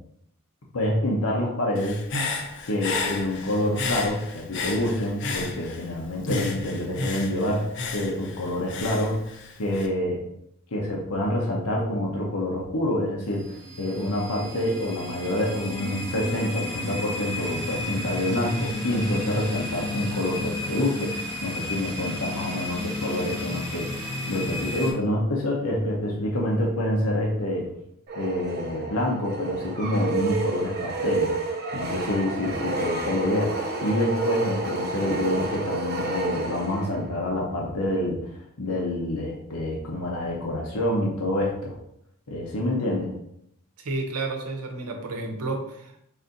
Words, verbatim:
Puedes pintar las paredes que en un color claro que a ti te gusten, porque generalmente los interiores deben llevar eh, los colores claros que, que se puedan resaltar con otro color oscuro, es decir, eh, una parte o la mayor de un sesenta a setenta por ciento puedes pintar de blanco y entonces resaltar un color que te guste. No sé si me cuenta más o menos de colores en los que, los que te guste. No especial, específicamente pueden ser este, eh, blancos, pero así como unos colores pasteles. No sé si, si, si y después entonces eh, vamos a saltar a la parte del, del este, como la decoración y todo esto. Eh, ¿sí me entienden? Sí, claro, César. Mira, por ejemplo,